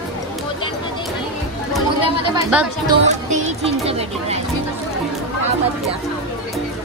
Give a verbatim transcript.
बघ तो ती चिंच भेटेल